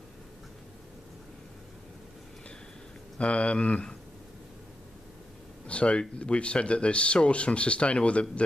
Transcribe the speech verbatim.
Um, so we've said that there's sourced from sustainable, the, the